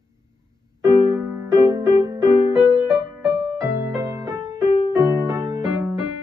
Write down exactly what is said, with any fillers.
(no speech)